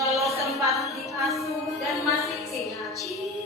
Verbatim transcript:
Kalau sempat diasuh dan masih ingat,